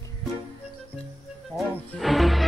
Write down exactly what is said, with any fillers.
Oh.